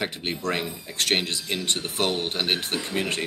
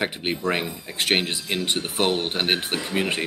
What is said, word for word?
effectively bring exchanges into the fold and into the community.